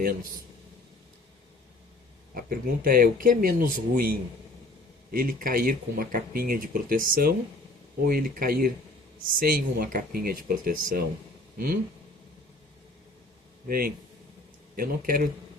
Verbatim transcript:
menos. A pergunta é, o que é menos ruim? Ele cair com uma capinha de proteção ou ele cair sem uma capinha de proteção? Hum? Bem, eu não quero